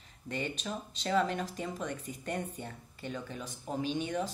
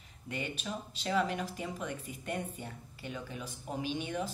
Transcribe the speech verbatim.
De hecho, lleva menos tiempo de existencia que lo que los homínidos